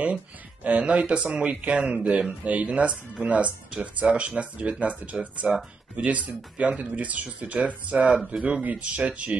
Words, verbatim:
No i to są weekendy jedenastego dwunastego czerwca, osiemnastego dziewiętnastego czerwca, dwudziestego piątego dwudziestego szóstego czerwca, drugiego trzeciego